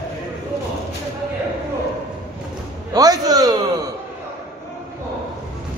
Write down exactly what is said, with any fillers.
나이스!